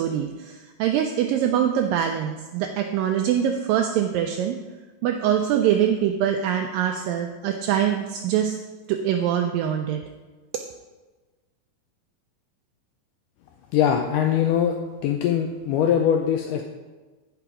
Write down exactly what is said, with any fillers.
story. I guess it is about the balance, the acknowledging the first impression, but also giving people and ourselves a chance just to evolve beyond it. Yeah, and you know, thinking more about this, I